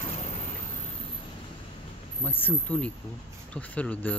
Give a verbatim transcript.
Mai sunt unii cu tot felul de